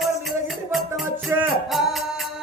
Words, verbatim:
నీలగిరి పట్టం వచ్చే